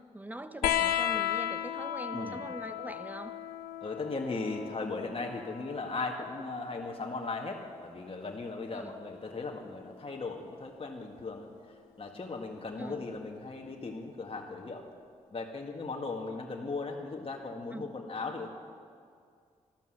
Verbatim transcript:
nói cho bạn cho mình nghe về cái thói quen mua sắm Ừm. online của bạn được hông? Ừ, tất nhiên thì thời buổi hiện nay thì tớ nghĩ là ai cũng, a, hay mua sắm online hết, bởi vì g gần như là bây giờ mọi người tớ thấy là mọi người đã thay đổi cái thói quen bình thường, là trước là mình cần mua cái Ừm. gì là mình hay đi tìm những cửa hàng cửa hiệu về cái những cái món đồ mà mình đang cần mua đấy. Ví dụ ra còn muốn mua Ừm. quần áo thì